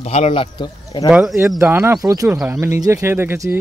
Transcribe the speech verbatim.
ভালো লাগতো। এর দানা প্রচুর হয়, আমি নিজে খেয়ে দেখেছি।